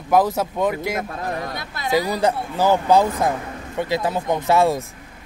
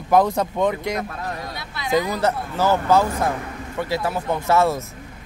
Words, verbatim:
Pausa porque... Segunda, no, pausa, porque estamos pausados.